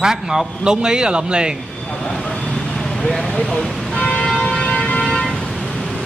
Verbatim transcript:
Phát một đúng ý là lụm liền.